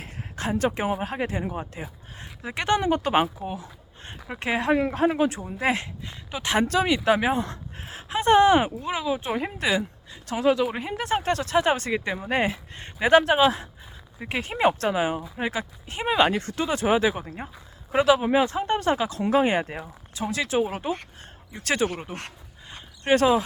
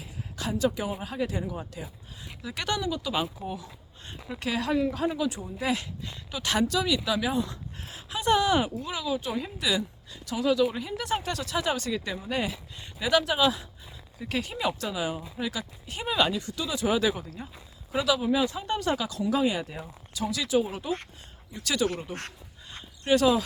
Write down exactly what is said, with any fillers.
간접 경험을 하게 되는 것 같아요. 그래서 깨닫는 것도 많고 그렇게 하는 건 좋은데 또 단점이 있다면 항상 우울하고 좀 힘든, 정서적으로 힘든 상태에서 찾아오시기 때문에 내담자가 이렇게 힘이 없잖아요. 그러니까 힘을 많이 붙들어 줘야 되거든요. 그러다 보면 상담사가 건강해야 돼요. 정신적으로도 육체적으로도. 그래서